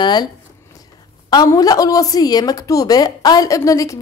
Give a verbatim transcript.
الوصية مكتوبة قال ابنه الكبير